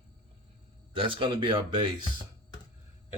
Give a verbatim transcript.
That's going to be our base.